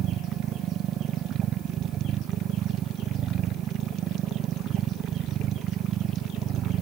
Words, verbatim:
(no speech)